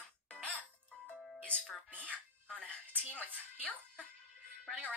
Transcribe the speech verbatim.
F is for me on a team with you, running around.